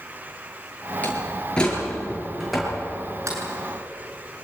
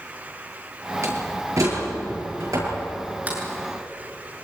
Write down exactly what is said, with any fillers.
(no speech)